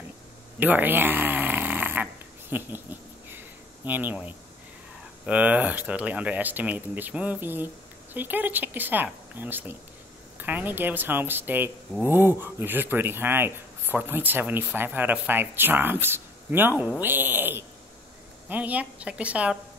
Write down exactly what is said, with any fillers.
Durian! Anyway, ugh, totally underestimating this movie. So you gotta check this out, honestly. Carney gave us home state. Ooh, this is pretty high. four point seven five out of five chomps? No way! Oh yeah, check this out.